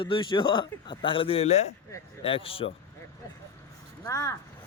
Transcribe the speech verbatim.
দুইশো আর টাকা দিলে একশো না